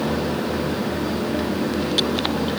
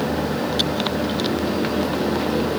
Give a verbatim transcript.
(no speech)